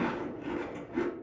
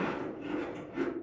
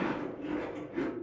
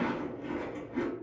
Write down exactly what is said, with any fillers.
(no speech)